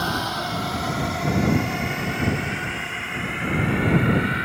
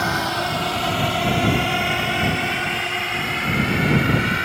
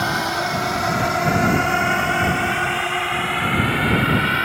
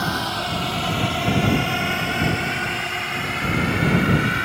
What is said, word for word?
(no speech)